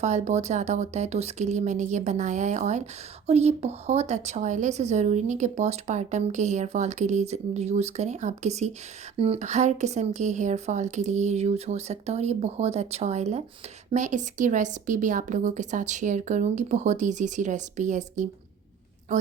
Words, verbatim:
फाल बहुत ज़्यादा होता है, तो उसके लिए मैंने ये बनाया है ऑयल। और ये बहुत अच्छा ऑयल है, इसे ज़रूरी नहीं कि पोस्ट पार्टम के हेयर फॉल के लिए यूज़ करें, आप किसी हर किस्म के हेयर फॉल के लिए यूज़ हो सकता है। और ये बहुत अच्छा ऑयल है, मैं इसकी रेसिपी भी आप लोगों के साथ शेयर करूँगी, बहुत ईजी सी रेसिपी है इसकी।